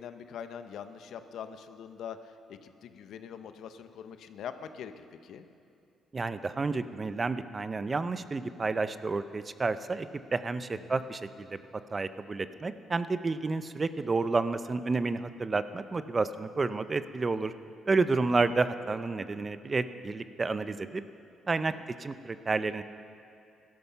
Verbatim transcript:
bir kaynağın yanlış yaptığı anlaşıldığında ekipte güveni ve motivasyonu korumak için ne yapmak gerekir peki? Yani daha önce güvenilen bir kaynağın yanlış bilgi paylaştığı ortaya çıkarsa ekipte hem şeffaf bir şekilde bu hatayı kabul etmek hem de bilginin sürekli doğrulanmasının önemini hatırlatmak motivasyonu korumada etkili olur. Böyle durumlarda hatanın nedenini bir birlikte analiz edip kaynak seçim kriterlerini